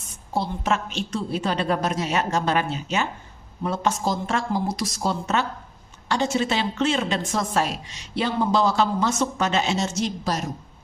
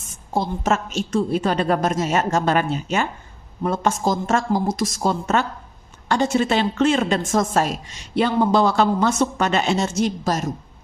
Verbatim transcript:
kontrak itu, itu ada gambarnya ya, gambarannya ya. Melepas kontrak, memutus kontrak, ada cerita yang clear dan selesai, yang membawa kamu masuk pada energi baru.